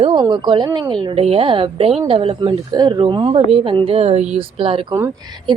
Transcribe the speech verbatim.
உங்கள் குழந்தைங்களுடைய பிரெயின் டெவலப்மெண்ட்டுக்கு ரொம்பவே வந்து யூஸ்ஃபுல்லாக இருக்கும். இது